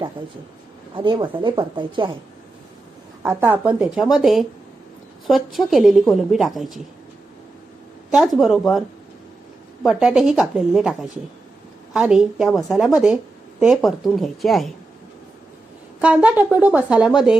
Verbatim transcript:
टाकायचे आणि हे मसाले परतायचे आहे. आता आपण त्याच्यामध्ये स्वच्छ केलेली कोलंबी टाकायची. त्याचबरोबर बटाटेही कापलेले टाकायचे आणि त्या मसाल्यामध्ये ते परतून घ्यायचे आहे. कांदा टोमॅटो मसाल्यामध्ये